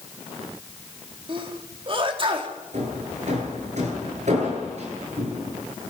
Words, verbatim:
(no speech)